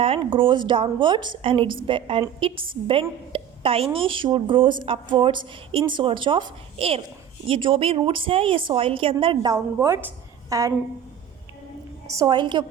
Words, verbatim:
and grows downwards, and its be- and its bent tiny shoot grows upwards in search of air. ये जो भी roots है ये soil के अंदर डाउनवर्ड्स एंड सॉइल के